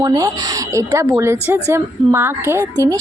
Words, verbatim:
মনে এটা বলেছে যে মাকে তিনি